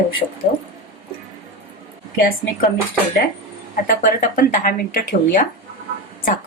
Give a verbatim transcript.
ठेवू शकतो. गॅस मी कमीच ठेवलाय. आता परत आपण दहा मिनिटं ठेवूया झाकण.